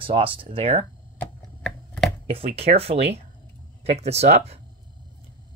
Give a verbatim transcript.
exhaust there. If we carefully pick this up,